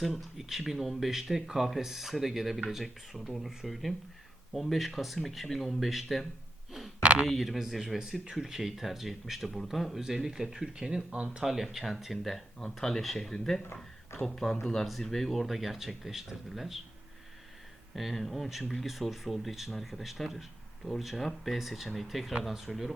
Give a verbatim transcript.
iki bin on beşte K P S S'e de gelebilecek bir soru, onu söyleyeyim. on beş Kasım iki bin on beşte G yirmi zirvesi Türkiye'yi tercih etmişti burada. Özellikle Türkiye'nin Antalya kentinde, Antalya şehrinde toplandılar. Zirveyi orada gerçekleştirdiler. Ee, onun için bilgi sorusu olduğu için arkadaşlar doğru cevap B seçeneği. Tekrardan söylüyorum.